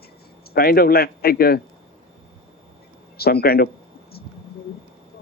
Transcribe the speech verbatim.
kind of like, like a, some kind of